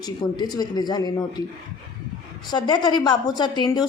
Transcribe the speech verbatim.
ची कोणतीच विक्री झाली नव्हती. सध्या तरी बापूचा तीन दिवस